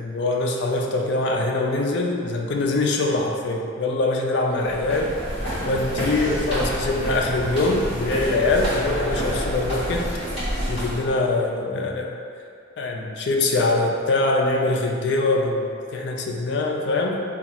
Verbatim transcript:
اللي هو نصحى نفطر كده مع اهلنا وننزل زي ما كنا نازلين الشغل حرفيا، يلا يا باشا نلعب مع العيال ودي خلاص كسبنا اخر اليوم ندعي العيال نروح نشرب سوبر ماركت نجيب لنا آه، شيبسي على بتاع نعمل غديوه في احنا كسبناه فاهم.